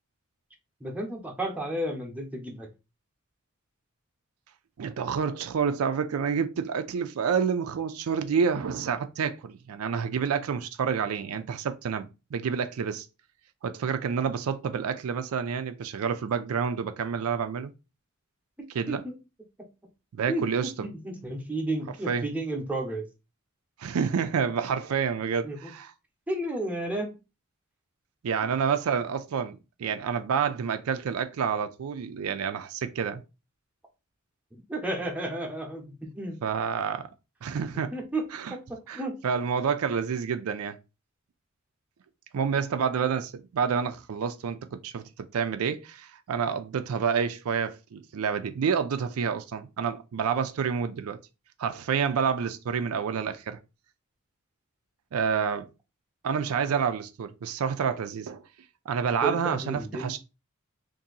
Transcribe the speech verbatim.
بس انت اتأخرت عليا لما نزلت تجيب اكل. اتأخرتش خالص على فكرة، أنا جبت الأكل في أقل من خمستاشر دقيقة، بس قعدت آكل. يعني أنا هجيب الأكل ومش هتفرج عليه، يعني أنت حسبت أنا بجيب الأكل بس. كنت فاكرك إن أنا بسطب الأكل مثلا، يعني بشغله في الباك جراوند وبكمل اللي أنا بعمله. أكيد لأ، باكل يا اسطى. feeding حرفيا. feeding in progress. حرفيا بجد. يعني أنا مثلا أصلا، يعني أنا بعد ما أكلت الأكل على طول، يعني أنا حسيت كده. ف فالموضوع كان لذيذ جدا يعني. المهم يا اسطى، بعد ما انا بعد ما انا خلصت وانت كنت شفت انت بتعمل ايه، انا قضيتها بقى ايه شويه في في اللعبه دي دي قضيتها فيها اصلا. انا بلعبها ستوري مود دلوقتي، حرفيا بلعب الستوري من اولها لاخرها. آه انا مش عايز العب الستوري، بس الصراحه طلعت لذيذه. انا بلعبها عشان افتح عش...